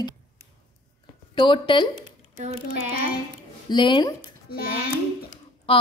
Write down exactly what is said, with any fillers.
Total, Total length, length